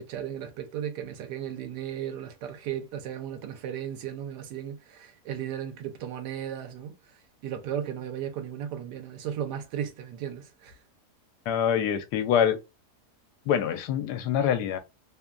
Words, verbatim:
echar en el aspecto de que me saquen el dinero, las tarjetas, se hagan una transferencia, ¿no? Me vacíen el dinero en criptomonedas, ¿no? Y lo peor, que no me vaya con ninguna colombiana. Eso es lo más triste, ¿me entiendes? Ay, es que igual, bueno, es un- es una realidad.